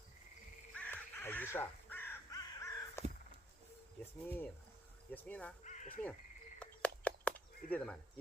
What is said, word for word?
Аиша. Ясмин. Ясмина. Ясмин. Иди до мене.